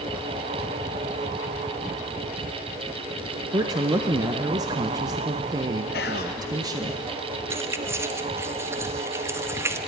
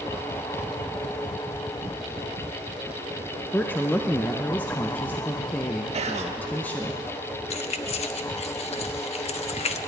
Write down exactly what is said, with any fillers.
Bertram, looking at her, was conscious of a vague irritation.